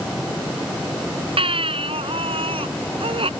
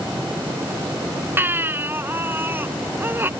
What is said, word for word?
(no speech)